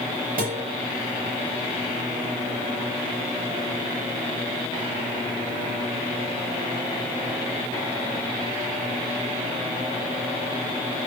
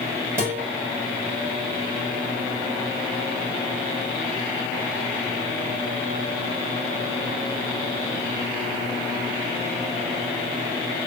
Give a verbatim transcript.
(no speech)